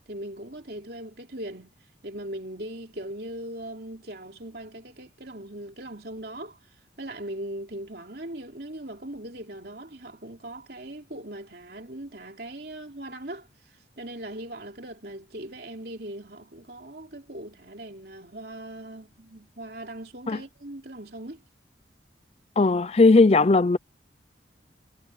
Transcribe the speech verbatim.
thì mình cũng có thể thuê một cái thuyền để mà mình đi kiểu như um, chèo xung quanh cái cái cái cái lòng cái lòng sông đó. Với lại mình thỉnh thoảng á, nếu nếu như mà có một cái dịp nào đó thì họ cũng có cái vụ mà thả thả cái hoa đăng á, cho nên là hy vọng là cái đợt mà chị với em đi thì họ cũng có cái vụ thả đèn hoa hoa đăng xuống cái cái lòng sông ấy. Ờ, hy hy vọng là